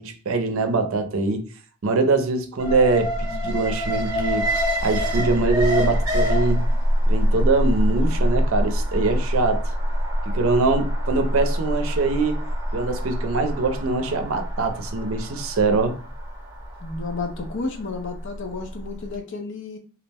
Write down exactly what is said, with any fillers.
A gente pede, né, batata aí. A maioria das vezes, quando é pedido de lanche mesmo de iFood, a maioria das vezes a batata vem, vem toda murcha, né, cara? Isso daí é chato. Porque, querendo ou não, quando eu peço um lanche aí, uma das coisas que eu mais gosto no lanche é a batata, sendo bem sincero, ó. No abate, tu curte, mano, a batata? Eu gosto muito daquele